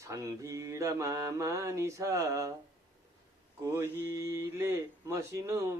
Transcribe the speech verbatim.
छन् भिडमा मानिस कोहीले मसिनो